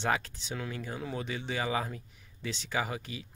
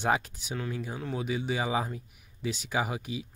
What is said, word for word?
Exact, se eu não me engano, o modelo de alarme desse carro aqui